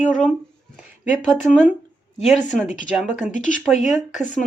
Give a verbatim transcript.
diyorum ve patımın yarısını dikeceğim. Bakın dikiş payı kısmını